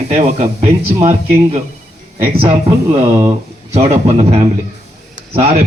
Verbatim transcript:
అంటే ఒక bench marking example Chowdappanna family. Sir